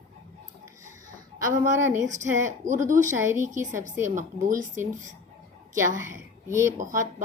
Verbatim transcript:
अब हमारा नेक्स्ट है उर्दू शायरी की सबसे मकबूल सिन्फ क्या है। ये बहुत